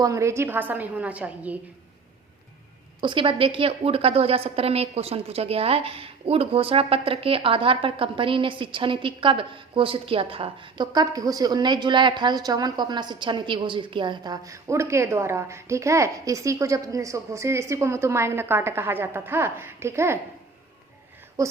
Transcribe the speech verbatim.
वो अंग्रेजी भाषा में होना चाहिए। उसके बाद देखिए उड का दो हज़ार सत्रह में एक क्वेश्चन पूछा गया है, उड घोषणा पत्र के आधार पर कंपनी ने शिक्षा नीति कब घोषित किया था? तो कब घोषित? उन्नीस जुलाई अठारह सौ चौवन को अपना शिक्षा नीति घोषित किया था उड के द्वारा। ठीक है, इसी को जब घोषित इसी को तो मैग्ना कार्टा कहा जाता था। ठीक है, उस